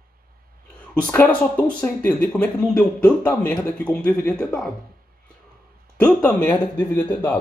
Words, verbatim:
Os caras só estão sem entender como é que não deu tanta merda aqui como deveria ter dado. Tanta merda que deveria ter dado.